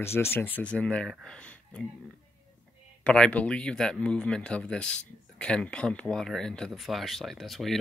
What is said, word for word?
resistance is in there. But I believe that movement of this can pump water into the flashlight. That's why you